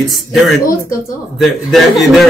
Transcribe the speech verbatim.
It's they're it's old, they're they're